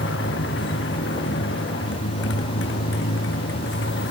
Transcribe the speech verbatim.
(no speech)